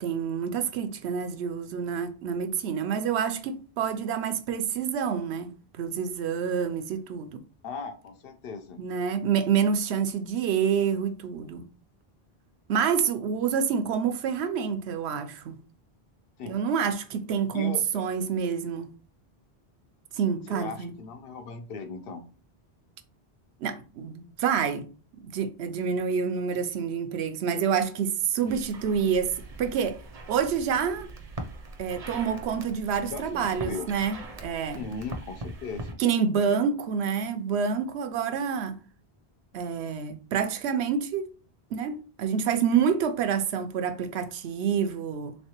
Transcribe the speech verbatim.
tem muitas críticas, né, de uso na, na medicina, mas eu acho que pode dar mais precisão, né, para os exames e tudo, Ah, com certeza. né? Me- menos chance de erro e tudo. Mas o o uso, assim, como ferramenta, eu acho. Eu Sim. não acho que tem E eu, condições mesmo. Sim, você fale, acha fale. que não vai roubar emprego, então? Não, vai di- diminuir o número, assim, de empregos, mas eu acho que substituir esse... Porque hoje já é, tomou conta de vários Já trabalhos, substituiu. né? É, Sim, com certeza. que nem banco, né? Banco agora é, praticamente, né? A gente faz muita operação por aplicativo,